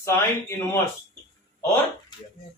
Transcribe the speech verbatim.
sine inverse और